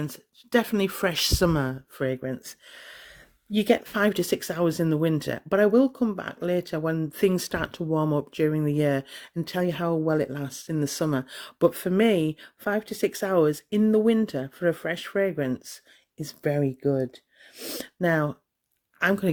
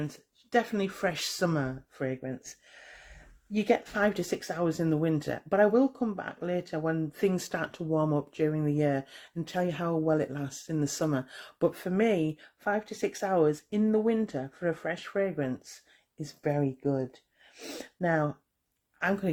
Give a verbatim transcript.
Definitely fresh summer fragrance. You get five to six hours in the winter, but I will come back later when things start to warm up during the year and tell you how well it lasts in the summer. But for me, five to six hours in the winter for a fresh fragrance is very good. Now, I'm going to